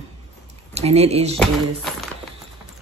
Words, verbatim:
And it is just